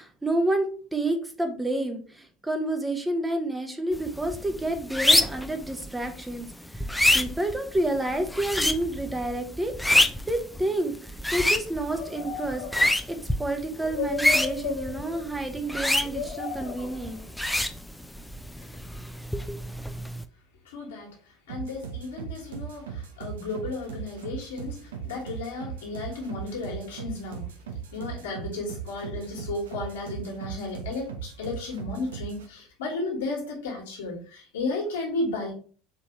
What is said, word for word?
No one takes the blame. Conversation die naturally because they get buried under distractions. People don't realize they are being redirected. They think they just lost interest. It's political manipulation, you know, hiding behind digital convenience. True that. And there's even this, you know, uh, global organizations that rely on A I to monitor elections now. You know, that which is called, which is so called as international elect- election monitoring. But you know, there's the catch here. A I can be biased